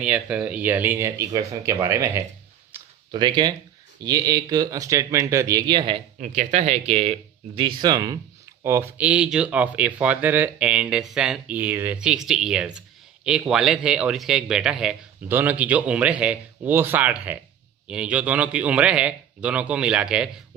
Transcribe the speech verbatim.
यह linear equation के बारे में है। तो देखें, ये एक स्टेटमेंट दिया गया है, कहता है कि the some of as of a father and sun is sixty years. एक वालिद है और इसका एक बेटा है, दोनों की जो उम्र है वो साठ है, यानी जो दोनों की उम्र है दोनों को मिला के